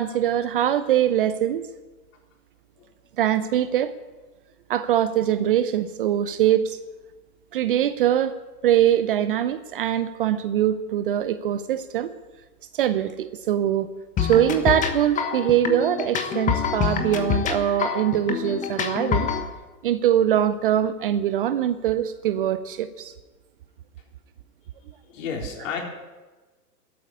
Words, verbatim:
Consider how their lessons transmitted across the generations so shapes predator prey dynamics and contribute to the ecosystem stability so showing that wolf behavior extends far beyond uh, individual survival into long-term environmental stewardships. Yes, I